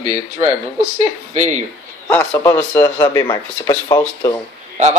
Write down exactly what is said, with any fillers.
Trevor, você é feio. Ah, só pra você saber, Marco, você parece o Faustão. Ah,